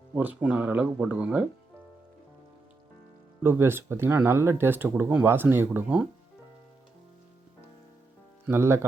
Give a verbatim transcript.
ஒரு ஸ்பூன் ஆகிற அளவுக்கு போட்டுக்கோங்க. பூண்டு பேஸ்ட் பார்த்திங்கன்னா நல்ல டேஸ்ட்டை கொடுக்கும், வாசனையை கொடுக்கும். நல்ல